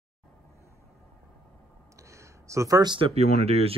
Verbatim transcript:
So the first step you want to do is